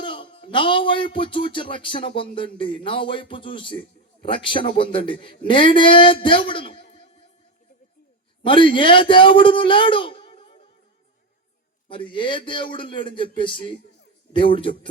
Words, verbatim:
నా వైపు చూసి రక్షణ పొందండి, నా వైపు చూసి రక్షణ పొందండి. నేనే దేవుడును, మరి ఏ దేవుడును లేడు, మరి ఏ దేవుడు లేడని చెప్పేసి దేవుడు చెప్తాడు.